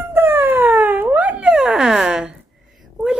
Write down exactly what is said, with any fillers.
Olha! Olha!